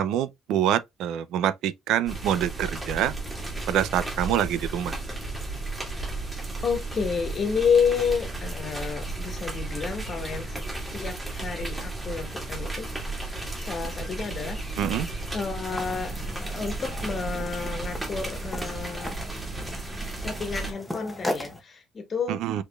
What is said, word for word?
kamu buat, eee, mematikan mode kerja pada saat kamu lagi di rumah? Oke, ini, eee, bisa dibilang kalau yang setiap hari aku lakukan itu, salah satunya adalah, Mhm. eee, untuk mengatur, eee, settingan handphone kali ya. Itu Mhm.